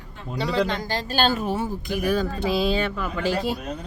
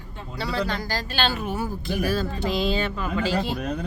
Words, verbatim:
നമ്മൾ നന്ദനത്തിലാണ് room book ചെയ്തത്. നമുക്ക് നേരെ അവിടേക്ക്